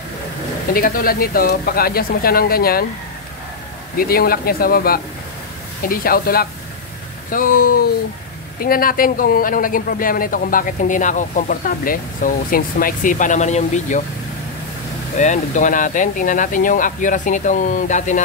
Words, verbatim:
Hindi katulad nito, paka-adjust mo siya ng ganyan. Dito yung lock niya sa baba. Hindi siya auto lock. So, tingnan natin kung anong naging problema nito, kung bakit hindi na ako komportable. So, since maiksi pa naman yung video. So, ayan, dugtungan natin. Tingnan natin yung accuracy nitong dati na